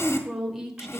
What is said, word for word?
Roll each